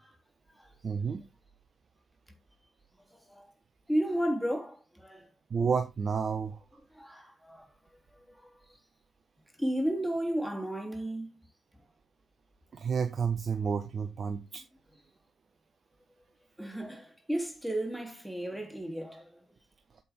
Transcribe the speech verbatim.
Mm-hmm. You know what, bro? What now? Even though you annoy me, Here comes the emotional punch. you're still my favorite idiot.